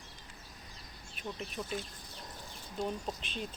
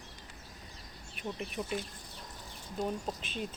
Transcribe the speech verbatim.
छोटे छोटे दोन पक्षी इथे